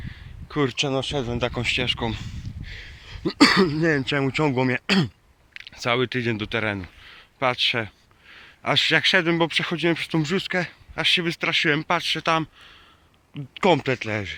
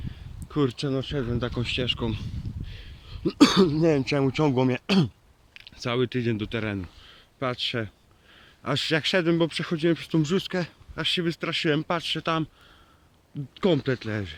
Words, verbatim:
Kurczę, no szedłem taką ścieżką. Nie wiem czemu ciągło mnie cały tydzień do terenu. Patrzę, aż jak szedłem, bo przechodziłem przez tą brzuskę, aż się wystraszyłem, patrzę tam, komplet leży.